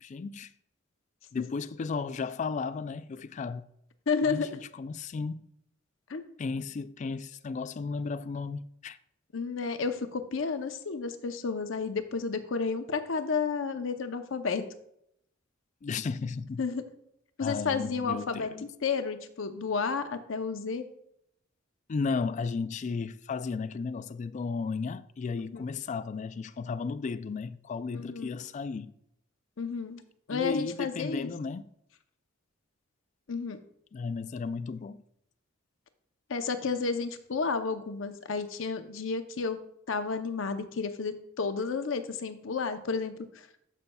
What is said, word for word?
gente, depois que o pessoal já falava, né, eu ficava, mas, gente, como assim? Tem esse, tem esse negócio, eu não lembrava o nome. Né, eu fui copiando assim das pessoas, aí depois eu decorei um pra cada letra do alfabeto. Vocês Ai, faziam o meu alfabeto Deus. inteiro, tipo, do A até o Z? Não, a gente fazia, né, aquele negócio da dedonha, e aí Uhum, começava, né, a gente contava no dedo, né, qual letra que ia uhum, sair. uhum. E Aí a aí, gente fazia dependendo, isso. né, Uhum. ai, mas era muito bom. É, só que às vezes a gente pulava algumas. Aí tinha dia que eu tava animada e queria fazer todas as letras sem pular. Por exemplo,